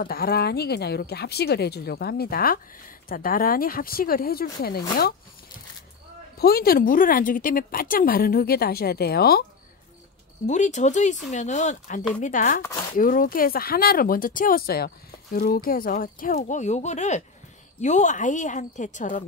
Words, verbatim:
나란히 그냥 이렇게 합식을 해주려고 합니다. 자, 나란히 합식을 해줄 때는요, 포인트는 물을 안 주기 때문에 바짝 마른 흙에다 하셔야 돼요. 물이 젖어 있으면은 안 됩니다. 요렇게 해서 하나를 먼저 채웠어요. 요렇게 해서 채우고, 요거를 요 아이한테처럼